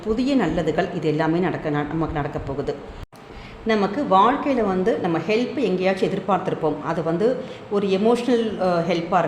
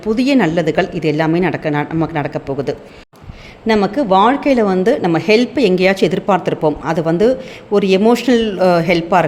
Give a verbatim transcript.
புதிய நல்லதுகள் இது எல்லாமே நடக்க நமக்கு நடக்க போகுது. நமக்கு வாழ்க்கையில் வந்து நம்ம ஹெல்ப் எங்கேயாச்சும் எதிர்பார்த்துருப்போம். அது வந்து ஒரு எமோஷ்னல் ஹெல்ப்பாக